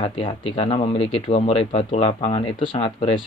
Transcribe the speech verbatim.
hati-hati karena memiliki dua murai batu lapangan itu sangat beresiko